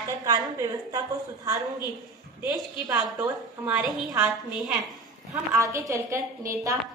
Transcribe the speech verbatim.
कानून व्यवस्था को सुधारूंगी। देश की बागडोर हमारे ही हाथ में है। हम आगे चलकर नेता